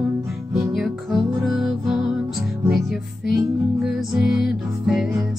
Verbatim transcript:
in your coat of arms with your fingers in a fist.